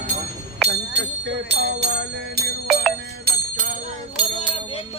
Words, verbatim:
संकटे पावाले निर्वाणे रक्षावे सुरवरवंदे